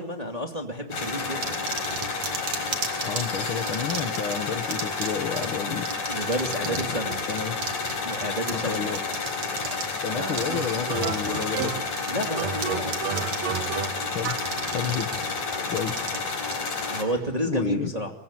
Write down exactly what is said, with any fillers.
انا انا اصلا بحب التمرين جدا. اه انت كده كمان انت مدرس ايه في ابتدائي واعدادي؟ مدرس اعدادي ثانوي. اعدادي ثانوي. سمعت ايه ولا لا؟ لا لا طب كويس. هو التدريس جميل بصراحه.